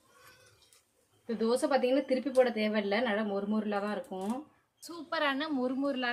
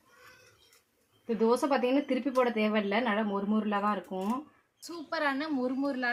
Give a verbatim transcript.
இந்த தோசை பார்த்தீங்கன்னா திருப்பி போட தேவையில்லை, நல்லா மொறுமொருளாக தான் இருக்கும். சூப்பரான மொறுமொருளாக